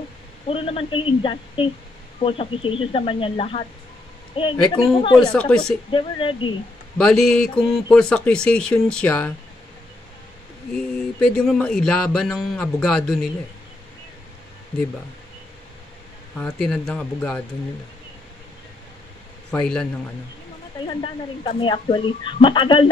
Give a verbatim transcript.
puro naman kayo injustice. False accusations naman yan lahat. Eh, eh kung false accusation, they were ready. Bali, kung false accusation siya, eh, pwede mo naman ilaban ng abogado nila. Eh. Diba? Ah, tinad ng abogado nila. Filean ng ano. Mamatay, handa na rin kami actually. Matagal na.